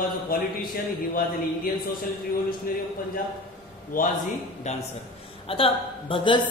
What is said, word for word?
was a politician. He was an Indian Socialist Revolutionary of Punjab. Was he dancer? आता भगत